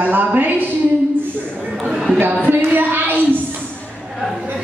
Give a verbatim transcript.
Libations. We got plenty of ice.